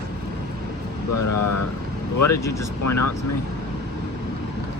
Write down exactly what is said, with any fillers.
But uh, what did you just point out to me?